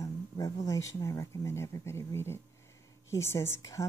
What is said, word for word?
Um, Revelation, I recommend everybody read it. He says, come